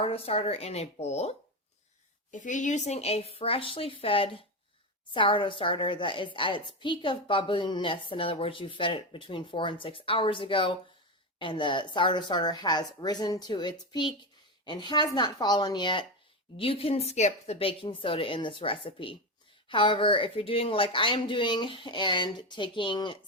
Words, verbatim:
sourdough starter in a bowl. If you're using a freshly fed sourdough starter that is at its peak of bubbliness, in other words, you fed it between four and six hours ago, and the sourdough starter has risen to its peak and has not fallen yet, you can skip the baking soda in this recipe. However, if you're doing like I am doing and taking